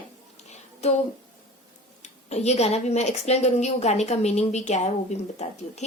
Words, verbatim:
तो ये गाना भी मैं एक्सप्लेन करूंगी, वो गाने का मीनिंग भी क्या है वो भी मैं बताती हूँ, ठीक।